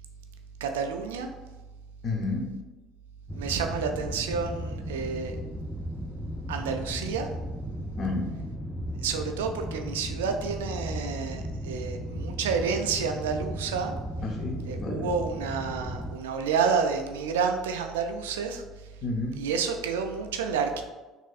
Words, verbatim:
Cataluña. Uh-huh. Me llama la atención eh, Andalucía. Uh-huh. Sobre todo porque mi ciudad tiene eh, mucha herencia andaluza. Uh-huh. eh, hubo una, una oleada de inmigrantes andaluces. Uh-huh. Y eso quedó mucho en la arquitectura